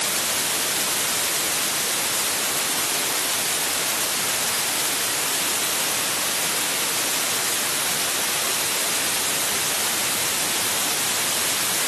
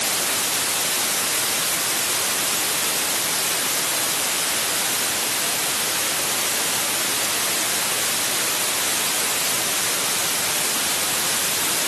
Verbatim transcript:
(no speech)